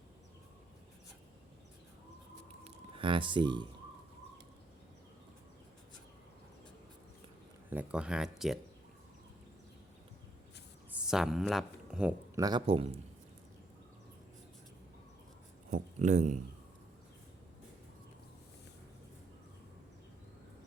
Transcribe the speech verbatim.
ห้าสี่และก็ห้าเจ็ดสำหรับหกนะครับผมหกหนึ่ง